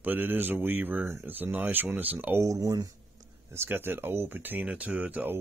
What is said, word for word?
but it is a Weaver. It's a nice one. It's an old one. It's got that old patina to it, the old